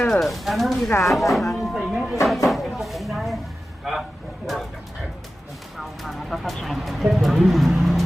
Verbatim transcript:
ที่ร้านนะคะเอามาแล้วก็ทาน